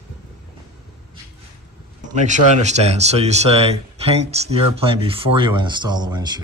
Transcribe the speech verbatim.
Make sure I understand. So you say paint the airplane before you install the windshield.